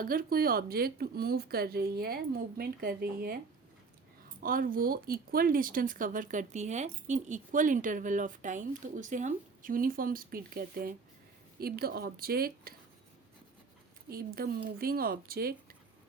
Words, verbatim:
अगर कोई object move कर रही है, मूवमेंट कर रही है और वो इक्वल डिस्टेंस कवर करती है in equal interval of time, तो उसे हम यूनिफॉर्म स्पीड कहते हैं. If the object if the moving object